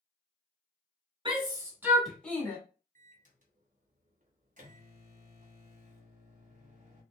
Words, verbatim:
Mister Peanut.